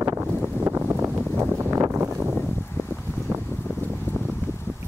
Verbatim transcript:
(no speech)